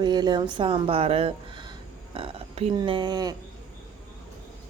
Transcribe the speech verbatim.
അവിയലും സാമ്പാർ, പിന്നെ